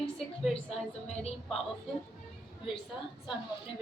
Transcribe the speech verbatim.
ਸਿੱਖ ਵਿਰਸਾ is a very powerful ਵਿਰਸਾ। ਸਾਨੂੰ ਆਪਣੇ